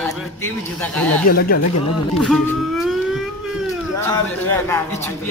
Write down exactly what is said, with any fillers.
लग गया लग गया लग गया लग गया